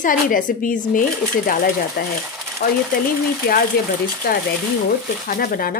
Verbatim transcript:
सारी रेसिपीज़ में इसे डाला जाता है। और ये तली हुई प्याज या बरिश्ता रेडी हो तो खाना बनाना